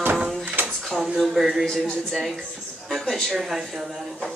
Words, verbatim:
It's called No Burgers, It Was Its Egg. Not quite sure how I feel about it.